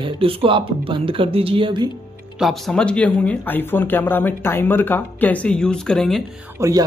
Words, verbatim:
है तो इसको आप बंद कर दीजिए अभी। तो आप समझ गए होंगे आईफोन कैमरा में टाइमर का कैसे यूज करेंगे और ये